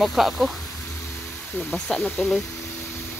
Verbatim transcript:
Mukha ko. Nabasa na tuloy.